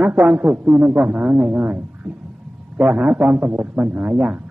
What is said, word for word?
หาความสุขปีนึงก็หาง่ายๆแต่หาความสงบมันหายาก